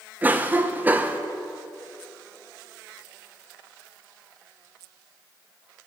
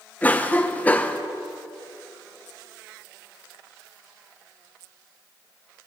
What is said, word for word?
(no speech)